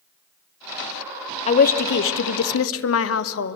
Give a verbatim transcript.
I wish De Guiche to be dismissed from my household.